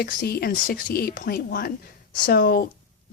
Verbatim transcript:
sixty and sixty-eight point one. So